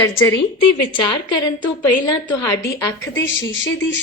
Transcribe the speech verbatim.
surgery ਤੇ ਵਿਚਾਰ ਕਰਨ ਤੋਂ ਪਹਿਲਾਂ ਤੁਹਾਡੀ ਅੱਖ ਦੇ ਸ਼ੀਸ਼ੇ ਦੀ